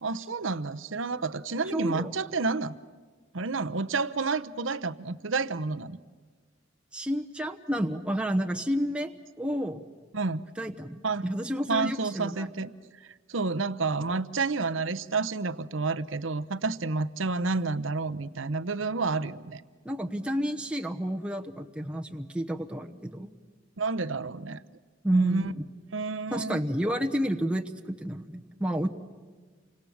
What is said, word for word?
あ、そうなんだ。知らなかった。ちなみに抹茶って何なの？あれなの？お茶をこないと砕いた、砕いたものなの？新茶なの？わからん。なんか新芽をうん。砕いたの。あ、私もそれよく知らない。乾燥させて。そう、なんか抹茶には慣れ親しんだことはあるけど、果たして抹茶は何なんだろうみたいな部分はあるよね。なんかビタミン C が豊富だとかっていう話も聞いたことあるけど。なんでだろうね。うん。確かにね、言われてみるとどうやって作ってんだろうね。まあ、